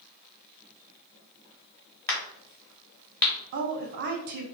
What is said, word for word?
Oh, if I too